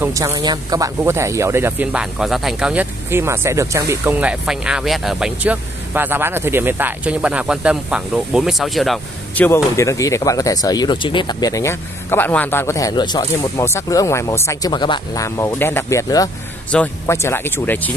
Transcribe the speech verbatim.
không trăm hai mươi lăm. Các bạn cũng có thể hiểu đây là phiên bản có giá thành cao nhất khi mà sẽ được trang bị công nghệ phanh a bê ét ở bánh trước. Và giá bán ở thời điểm hiện tại cho những bạn nào quan tâm khoảng độ bốn mươi sáu triệu đồng, chưa bao gồm tiền đăng ký, để các bạn có thể sở hữu được chiếc list đặc biệt này nhé. Các bạn hoàn toàn có thể lựa chọn thêm một màu sắc nữa ngoài màu xanh trước mặt các bạn là màu đen đặc biệt nữa. Rồi quay trở lại cái chủ đề chính